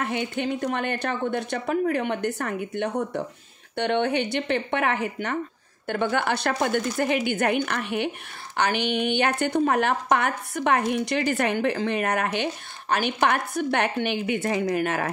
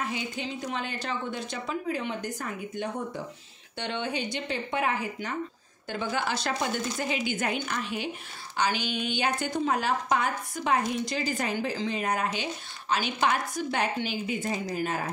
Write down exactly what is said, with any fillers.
आहेत हे मी तुम्हाला याच्या अगोदरच्या पण व्हिडिओमध्ये सांगितलं होतं। तर हे जे पेपर आहेत ना, तर बघा अशा पद्धतीचं हे डिझाइन आहे आणि याचे तुम्हाला पाच बाहींचे डिझाइन मिळणार आहे आणि पाच बॅक नेक डिझाइन मिळणार आहे।